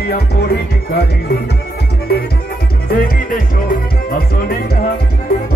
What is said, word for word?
Por